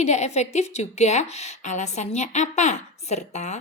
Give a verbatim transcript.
Tidak efektif juga alasannya apa, serta